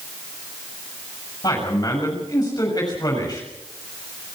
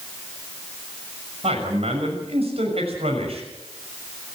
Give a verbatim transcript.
I demand an instant explanation.